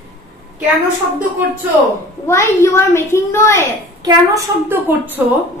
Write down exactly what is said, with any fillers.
কেন শব্দ করছো? Why you are making noise? কেন শব্দ করছো?